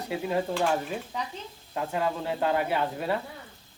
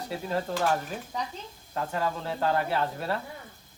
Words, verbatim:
সেদিন হয়তো ওরা আসবে, তাছাড়া মনে হয় তার আগে আসবে না।